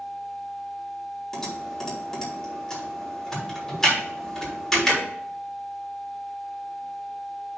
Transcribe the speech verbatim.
(no speech)